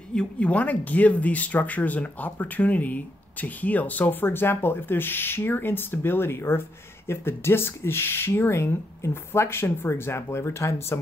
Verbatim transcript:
you, you want to give these structures an opportunity to heal. So for example, if there's shear instability, or if, if the disc is shearing in flexion, for example, every time some